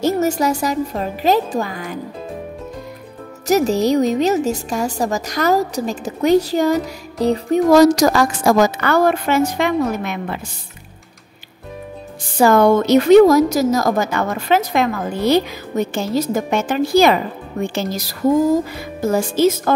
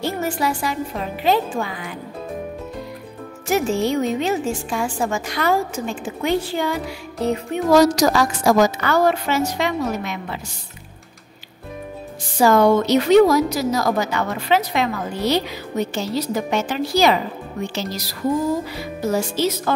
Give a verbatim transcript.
English lesson for grade one. Today we will discuss about how to make the question if we want to ask about our friends' family members. So, if we want to know about our friends' family, we can use the pattern here. We can use who plus is or